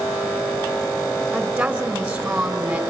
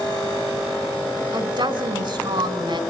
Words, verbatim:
a dozen strong men